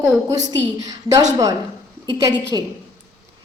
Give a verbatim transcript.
खो खो, कुस्ती, डॉशबॉल इत्यादी खेळ.